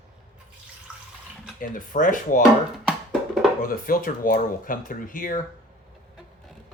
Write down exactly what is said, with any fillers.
And the fresh water or the filtered water will come through here